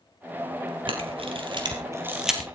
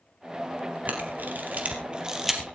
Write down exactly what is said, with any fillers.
(no speech)